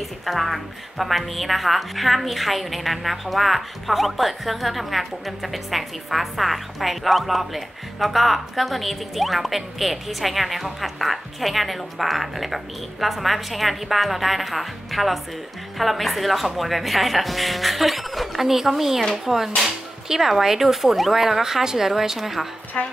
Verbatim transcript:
สี่สิบตารางประมาณนี้นะคะห้ามมีใครอยู่ในนั้นนะเพราะว่าพอเขาเปิดเครื่องเครื่องทำงานปุ๊บมันจะเป็นแสงสีฟ้าสาดเข้าไปรอบๆเลยแล้วก็เครื่องตัวนี้จริงๆแล้วเป็นเกรดที่ใช้งานในห้องผ่าตัดใช้งานในโรงพยาบาลอะไรแบบนี้เราสามารถไปใช้งานที่บ้านเราได้นะคะถ้าเราซื้อถ้าเราไม่ซื้อเราขโมยไปไม่ได้นะ อันนี้ก็มีอะทุกคนที่แบบไว้ดูดฝุ่นด้วยแล้วก็ฆ่าเชื้อด้วยใช่ไหมคะใช่